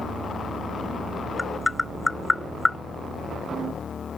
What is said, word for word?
(no speech)